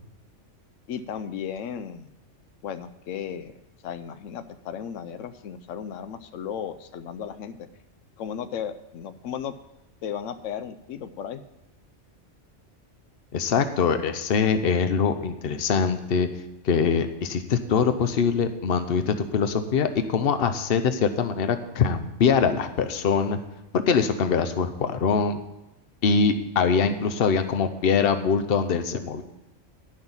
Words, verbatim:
Y también, bueno, es que, o sea, imagínate estar en una guerra sin usar un arma, solo salvando a la gente. ¿Cómo no te, no, cómo no te van a pegar un tiro por ahí? Exacto, ese es lo interesante, que hiciste todo lo posible, mantuviste tu filosofía y cómo hacer de cierta manera cambiar a las personas, porque él hizo cambiar a su escuadrón y había incluso habían como piedras, bultos donde él se movía.